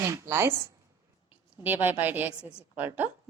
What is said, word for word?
implies dy by dx is equal to